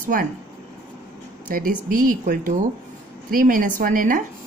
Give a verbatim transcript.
one. That is B equal to three minus one என்ன